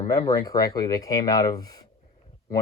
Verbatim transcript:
remembering correctly, they came out of